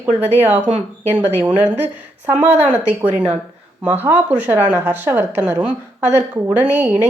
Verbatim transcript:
கொள்வதே ஆகும் என்பதை உணர்ந்து சமாதானத்தை கூறினான். மகாபுருஷரான ஹர்ஷவர்த்தனரும் அதற்கு உடனே இணை